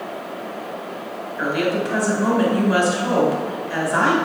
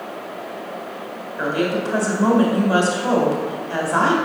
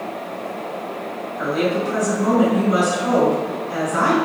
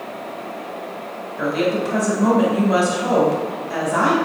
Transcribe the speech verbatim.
Early at the present moment, you must hope, as I